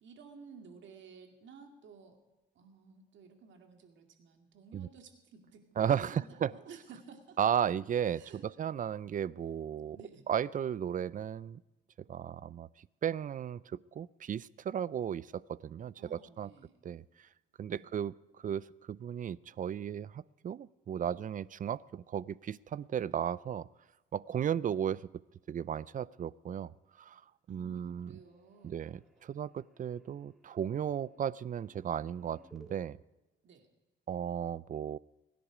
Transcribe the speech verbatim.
이런 노래나 또 어 또 이렇게 말하면 좀 그렇지만 음. 동요도 좀 듣고 그랬나요? 아 이게 저도 생각나는 게 뭐 네. 아이돌 노래는 제가 아마 빅뱅 듣고 비스트라고 있었거든요, 제가 어 초등학교 네. 때. 근데 그 그 스 그분이 저희 학교 뭐 나중에 중학교 거기 비슷한 때를 나와서 막 공연도 오고 해서 그때 되게 많이 찾아 들었고요. 아 음 그래요? 네. 초등학교 때도 동요까지는 제가 아닌 것 같은데 네. 어 뭐